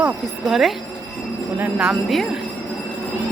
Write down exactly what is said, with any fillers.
office ঘরে ওনার নাম দিয়ে